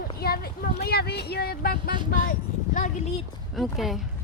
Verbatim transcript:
Jag vet, mamma, jag vill, jag, bak, bak, bak, laga lite. Okej. Okay.